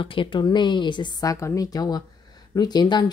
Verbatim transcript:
khi trốn này sẽ xa còn này cháu à lúc chiến tan